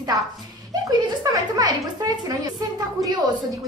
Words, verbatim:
E quindi giustamente magari questo ragazzino io si senta curioso di